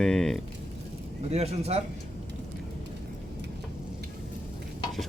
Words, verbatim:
Good afternoon, sir.